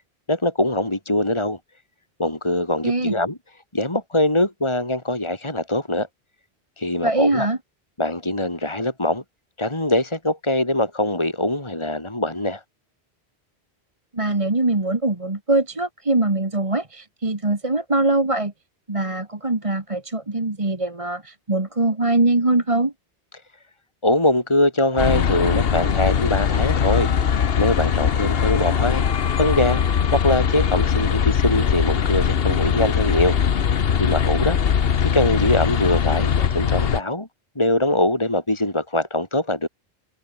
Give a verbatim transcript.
Đất nó cũng không bị chua nữa đâu. Mùn cưa còn giúp giữ Ê, ẩm, giảm bốc hơi nước và ngăn cỏ dại khá là tốt nữa. Khi mà vậy ủ á, hả? bạn chỉ nên rải lớp mỏng, tránh để sát gốc cây để mà không bị úng hay là nấm bệnh nè. Mà nếu như mình muốn ủ món cưa trước khi mà mình dùng ấy, thì thường sẽ mất bao lâu vậy? Và có cần là phải trộn thêm gì để mà món cưa hoai nhanh hơn không? Ủ mùn cưa cho hoai thường mất khoảng hai đến ba tháng thôi. Nếu bạn trộn thêm phân bón hoai, phân gà hoặc là chế phẩm sinh vi sinh thì mùn cưa sẽ phân hủy nhanh hơn nhiều. Khi mà ủ đó, chỉ cần giữ ẩm vừa phải và thỉnh thoảng đảo đều đóng ủ để mà vi sinh vật hoạt động tốt là được.